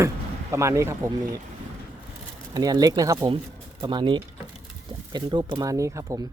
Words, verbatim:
ประมาณนี้ครับผมนี่อันนี้อันเล็กนะครับผมประมาณนี้จะเป็นรูปประมาณนี้ครับผม